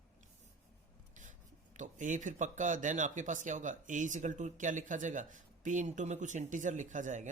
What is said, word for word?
तो ए फिर पक्का, देन आपके पास क्या होगा, ए इज इक्वल टू क्या लिखा जाएगा, पी इंटू में कुछ इंटीजर लिखा जाएगा